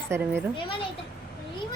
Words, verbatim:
సరే మీరు